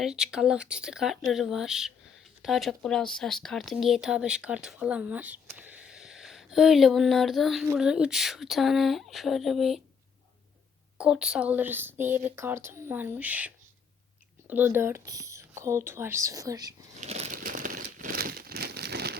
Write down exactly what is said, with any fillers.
Call of Duty kartları var. Daha çok Brawl Stars kartı, G T A beş kartı falan var. Öyle bunlar da. Burada üç tane şöyle bir kod saldırısı diye bir kartım varmış. Bu da dört. Colt var sıfır.